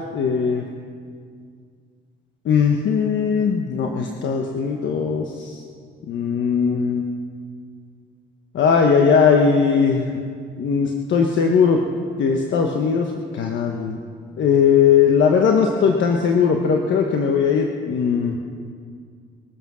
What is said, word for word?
Eh, ujú, no, Estados Unidos. Mm, ay, ay, ay. Mm, Estoy seguro que Estados Unidos o Canadá. Eh, la verdad no estoy tan seguro, pero creo que me voy a ir. mm,